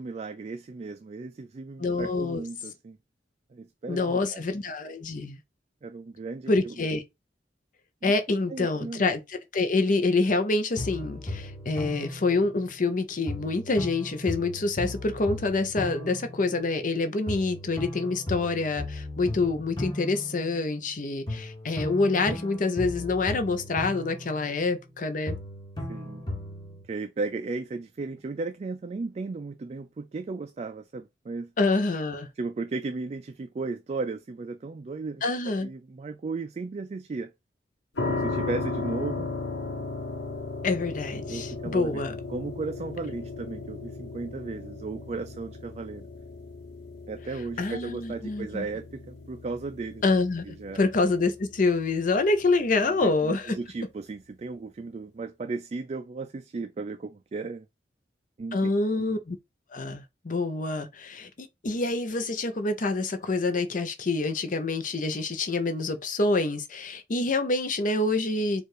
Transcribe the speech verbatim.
Milagre, esse mesmo. Esse filme me marcou muito, Nossa. assim. A Espera de um Nossa, é Milagre. verdade. Era um grande filme. Porque é, então, tra t t ele ele realmente, assim, eh, foi um um filme que muita gente fez muito sucesso por conta dessa dessa coisa, né, ele é bonito, ele tem uma história muito muito interessante, eh, um olhar que muitas vezes não era mostrado naquela época, né. Sim. Que aí pega é isso, é diferente. Eu ainda era criança, eu nem entendo muito bem o porquê que eu gostava, sabe. Mas, Aham. tipo, por que que me identificou a história, assim, mas é tão doido Aham. e marcou e sempre assistia. Se tivesse de novo É eu verdade. ficava Boa. vendo. Como o Coração Valente também, que eu vi cinquenta vezes, ou o Coração de Cavaleiro. Até hoje faz eu gostar de coisa Ah. épica por causa deles, Aham. que já Por causa desses filmes. Olha, que legal. Sempre do tipo, assim, se tem algum filme do mais parecido, eu vou assistir pra ver como que é. Enfim. Ah, boa. E e aí você tinha comentado essa coisa, né, que acho que antigamente a gente tinha menos opções, e realmente, né, hoje